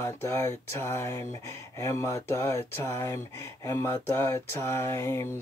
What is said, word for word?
My third time, and my third time, and my third time.